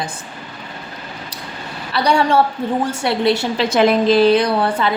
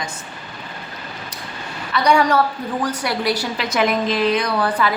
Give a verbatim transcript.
अगर हम लोग रूल्स रेगुलेशन पे चलेंगे, सारे